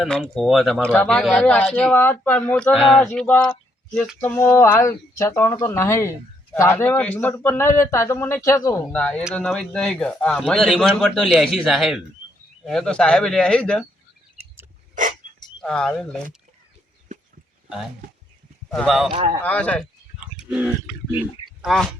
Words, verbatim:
નામ ખોવા તમારું તમારી આશીર્વાદ પણ મોટો ના શિવબા એક તો મો હાલ છેતવાનો તો નહીં સાદે માં રિમોટ પર નહીં રહેતા તો મને ખેંચો ના એ તો નવી જ નહીં આ મને રિમોટ પર તો લેશી સાહેબ એ તો સાહેબ લે આવી જ આ આવે લે આ તો બાવ આ સાહેબ આ